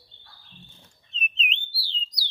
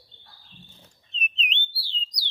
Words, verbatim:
(no speech)